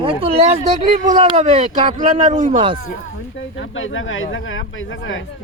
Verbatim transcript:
তো লেজ দেখলেই বোঝা যাবে কাতলা না রুই মাছ।